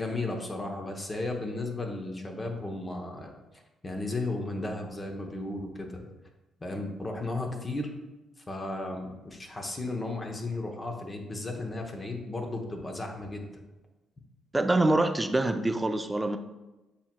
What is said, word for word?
جميلة بصراحة، بس هي بالنسبة للشباب هم يعني زهقوا من دهب زي ما بيقولوا كده، فاهم؟ رحناها كتير، فمش حاسين ان هم عايزين يروحوها في العيد، بالذات ان هي في العيد برضه بتبقى زحمة جدا. لا ده انا ما روحتش دهب دي خالص ولا